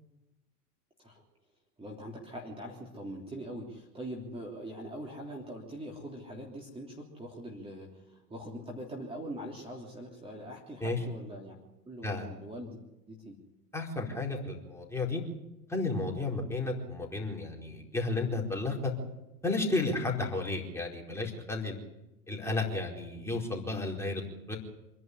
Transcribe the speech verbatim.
صح. والله أنت عندك حق، أنت عارف أنت طمنتني أوي. طيب آه، يعني أول حاجة أنت قُلت لي خُد الحاجات دي screenshot وآخُد ال وآخُد طب طب الأول معلش عاوز أسألك سؤال، أحكي لحد ماشي. والّا يعني أقول ل آه. لوالدتي؟ أحسن حاجة في المواضيع دي، خلّي المواضيع ما بينك وما بين يعني الجهة اللي أنت هتبلّغها، بلاش تقلق حد حواليك، يعني بلاش تخلّي ال القلق يعني يوصل بقى لدايرة أسرتك.